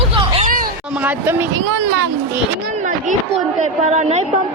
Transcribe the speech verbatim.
Mga tumiingon mag, ingon mag-ipon kay para na